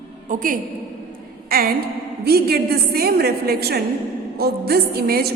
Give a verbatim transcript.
Okay, and we get the same reflection of this image